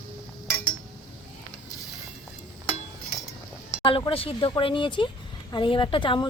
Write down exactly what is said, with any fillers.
ভালো করে সিদ্ধ করে নিয়েছি। আর এই একটা চামচ